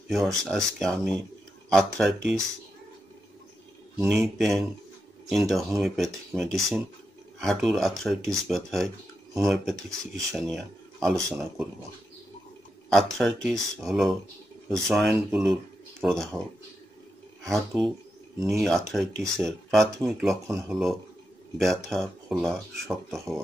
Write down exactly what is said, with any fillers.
Viewers, আজকে আমি arthritis, নি pain in the homeopathic medicine, হাঁটুর আর্থ্রাইটিস ব্যথায় হোমিওপ্যাথিক চিকিৎসা নিয়ে আলোচনা করব। আর্থ্রাইটিস হলো জয়েন্টগুলোর প্রদাহ। হাঁটু নি আর্থ্রাইটিসের প্রাথমিক লক্ষণ হলো ব্যথা, ফোলা, শক্ত হওয়া।